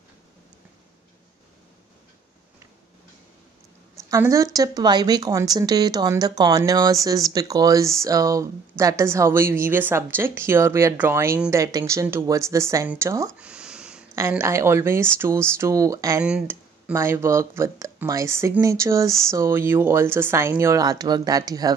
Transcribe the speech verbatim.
Another tip why we concentrate on the corners is because uh, that is how we weave a subject. Here we are drawing the attention towards the center, and I always choose to end my work with my signatures, so you also sign your artwork that you have